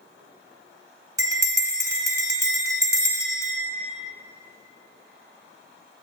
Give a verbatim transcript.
(no speech)